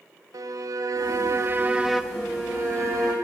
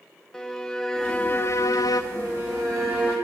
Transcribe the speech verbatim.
(no speech)